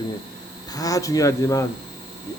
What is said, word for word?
다 중요하지만 이